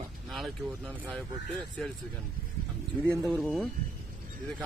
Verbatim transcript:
நாளைக்கு ஒரு நாள் காய போட்டு சேல்ஸுக்கு. இது எந்த ஊர் போகும்? இது